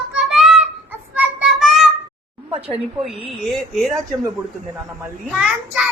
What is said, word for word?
అమ్మ చనిపోయి ఏ ఏ రాజ్యంలో పుడుతుంది నాన్న మళ్ళీ?